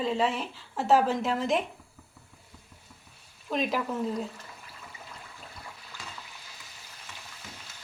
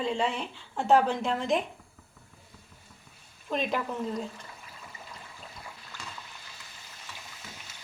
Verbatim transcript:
झालेला आहे. आता आपण त्यामध्ये पुरी टाकून घेऊयात.